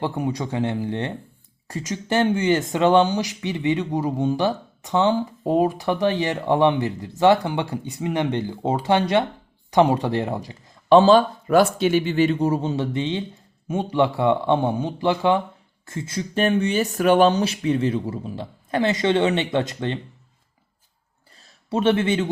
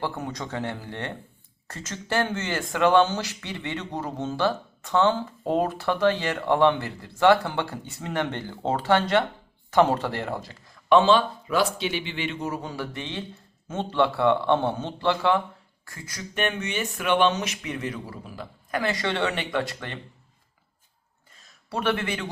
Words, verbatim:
Bakın bu çok önemli. Küçükten büyüğe sıralanmış bir veri grubunda tam ortada yer alan veridir. Zaten bakın isminden belli. Ortanca tam ortada yer alacak. Ama rastgele bir veri grubunda değil, mutlaka ama mutlaka küçükten büyüğe sıralanmış bir veri grubunda. Hemen şöyle örnekle açıklayayım. Burada bir veri